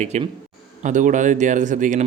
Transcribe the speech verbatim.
അതുകൂടാതെ വിദ്യാർത്ഥി ശ്രദ്ധിക്കേണ്ട